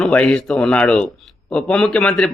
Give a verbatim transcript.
వహిస్తూ ఉన్నాడు. ఉప ముఖ్యమంత్రి